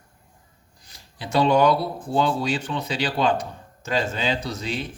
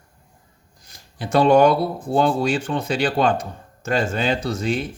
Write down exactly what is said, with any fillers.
Então, logo, o ângulo Y seria quanto? trezentos e